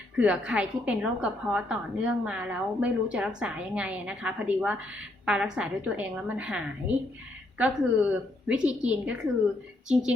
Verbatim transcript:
เผื่อใครที่เป็นโรคกระเพาะต่อเนื่องมาแล้วไม่รู้จะรักษายังไงนะคะพอดีว่าปารักษาด้วยตัวเองแล้วมันหายก็คือวิธีกินก็คือจริงๆ